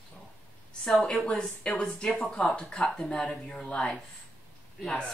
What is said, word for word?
So it was it was difficult to cut them out of your life. Yeah.